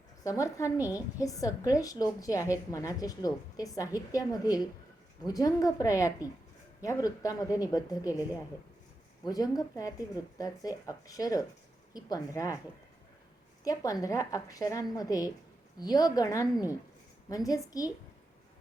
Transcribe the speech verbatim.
समर्थांनी हे सगळे श्लोक जे आहेत मनाचे श्लोक ते साहित्यामधील भुजंग प्रयाती या वृत्तामध्ये निबद्ध केलेले आहेत. भुजंग प्रयाती वृत्ताचे अक्षरं ही पंधरा आहेत. त्या पंधरा अक्षरांमध्ये य गणांनी म्हणजेच की